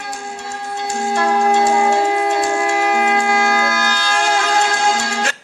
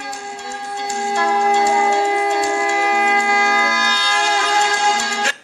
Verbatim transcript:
(no speech)